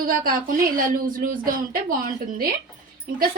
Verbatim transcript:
గా కాకుండా ఇలా లూజ్ లూజ్గా ఉంటే బాగుంటుంది. ఇంకా